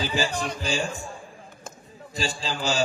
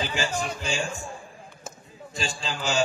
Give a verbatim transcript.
defensive players. Test number